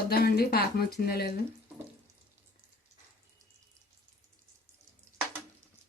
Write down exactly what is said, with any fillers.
చూద్దామండి పాకం వచ్చిందా లేదా.